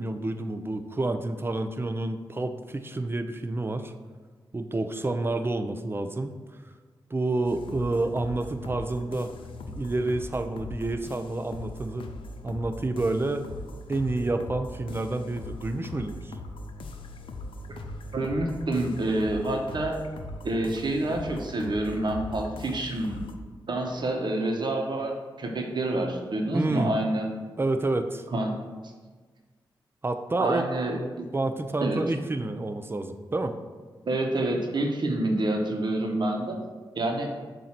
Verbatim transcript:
Bilmiyorum, duydun mu? Bu Quentin Tarantino'nun Pulp Fiction diye bir filmi var. Bu doksanlarda olması lazım. Bu e, anlatı tarzında ileri sarmalı, bir geri sarmalı anlatını, anlatıyı böyle en iyi yapan filmlerden biridir. Duymuş muydunuz? Duymuştum. E, hatta e, şeyi daha çok seviyorum ben, Pulp Fiction'dansa e, Rezervuar Köpekleri var. Duydunuz hmm. mu? Aynı. Evet evet. Ha. Hatta Aynı. o Quentin Tarantino'nun evet. ilk filmi olması lazım, değil mi? Evet evet, ilk filmi diye hatırlıyorum ben de. Yani